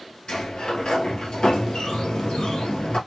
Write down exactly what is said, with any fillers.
(no speech)